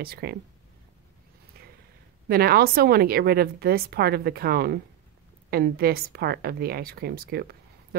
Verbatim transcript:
ice cream. Then I also want to get rid of this part of the cone and this part of the ice cream scoop.